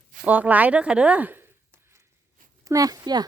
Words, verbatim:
ออกหลายเด้อค่ะเด้อแม่เดี๋ยว